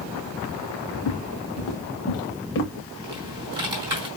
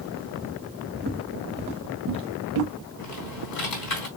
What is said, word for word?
(no speech)